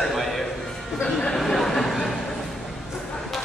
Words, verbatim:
My